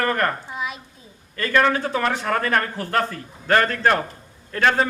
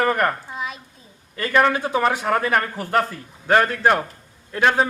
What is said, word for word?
এই কারণে তো তোমার সারাদিন আমি খোঁজদাছি। দাও দিক দাও, এটার